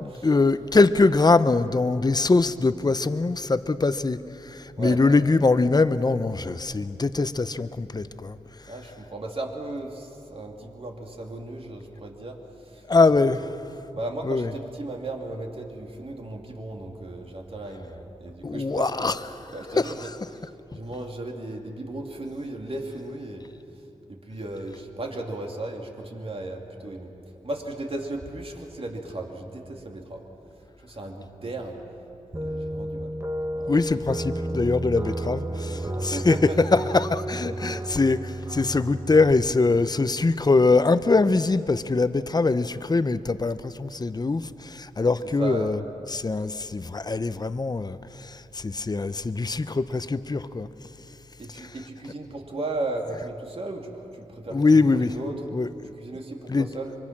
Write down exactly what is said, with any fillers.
Euh, quelques grammes dans des sauces de poisson, ça peut passer. Mais ouais. Le légume en lui-même, non, non, c'est une détestation complète, quoi. Ah, je comprends. Bah, c'est un peu, c'est un petit goût un peu savonneux, je, je pourrais te dire. Ah ouais. Bah, moi, quand ouais. j'étais petit, ma mère me mettait du fenouil dans mon biberon, donc euh, j'ai intérêt à aimer. Et du coup, je wow. J'avais des, des biberons de fenouil, lait fenouil, et, et puis euh, c'est vrai que j'adorais ça et je continue à, à plutôt aimer. Moi, ce que je déteste le plus, je crois que c'est la betterave. Je déteste la betterave. Je trouve que ça a un goût d'air. J'ai vraiment du mal. Oui, c'est le principe d'ailleurs de la betterave. C'est ce goût de terre et ce, ce sucre un peu invisible parce que la betterave elle est sucrée mais t'as pas l'impression que c'est de ouf. Alors que euh, c'est un, c'est vrai, elle est vraiment, euh, c'est du sucre presque pur quoi. Et tu, et tu cuisines pour toi euh, tout seul ou tu, tu préfères oui, oui, oui. Autres, oui. Tu cuisines aussi pour les... toi seul?